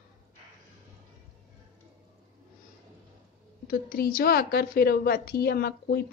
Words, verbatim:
તો ત્રીજો આકાર ફેરવવાથી આમાં કોઈ